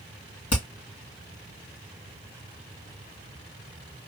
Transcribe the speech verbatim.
(no speech)